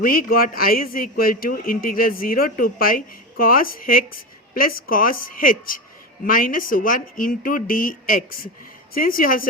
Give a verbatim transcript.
we got I is equal to integral zero to pi cos x plus cos h minus one into dx. Since you have